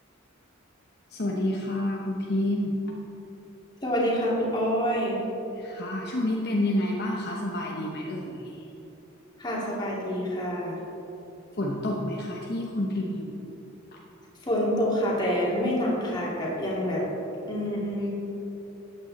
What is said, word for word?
สวัสดีค่ะคุณพิมพ์สวัสดีค่ะคุณออยค่ะช่วงนี้เป็นยังไงบ้างคะสบายดีไหมเอ่ยค่ะสบายดีค่ะฝนตกไหมคะที่คุณพิมพ์อยู่ฝนตกค่ะแต่ไม่หนักค่ะแบบยังแบบอืม